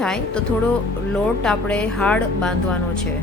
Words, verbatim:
થાય તો થોડો લોટ આપણે હાર્ડ બાંધવાનો છે.